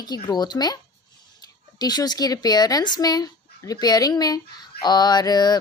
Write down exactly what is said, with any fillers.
की ग्रोथ में, टिश्यूज़ की रिपेयरेंस में, रिपेयरिंग में और